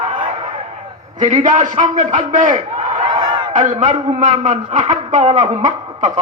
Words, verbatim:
যে হৃদয়ের সামনে থাকবে আল মারউ মা মান আহাব্বা ওয়া লাহু মাক্তাসা।